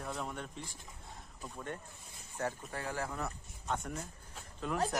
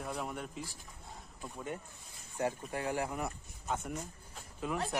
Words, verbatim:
হবে আমাদের ফিস্ট উপরে। স্যার কোথায় গেল এখনো আসেন না, চলুন স্যার